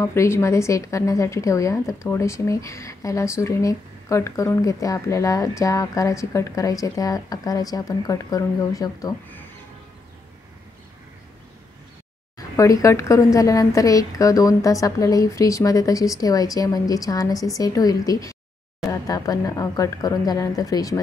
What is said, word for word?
फ्रीजमध्ये सेट करण्यासाठी ठेवूया. तर थोडेसे मी याला सुरीने कट करून घेते. आपल्याला ज्या आकाराची कट करायची त्या आकाराची आपण कट करून घेऊ शकतो. वडी कट करून झाल्यानंतर एक दोन तास आपल्याला ही फ्रीजमध्ये तशीच ठेवायची आहे, म्हणजे छान अशी सेट होईल ती. आता आपण कट करून झाल्यानंतर फ्रीजमध्ये